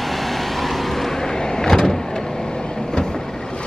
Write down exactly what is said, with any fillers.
(no speech)